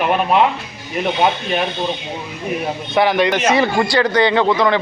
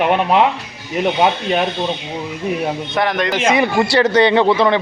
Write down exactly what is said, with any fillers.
கவனமாக இதில் பார்த்து யாருக்கு ஒரு இது அந்த சார் அந்த இதை சீல் குச்சி எடுத்து எங்கே குத்தணும்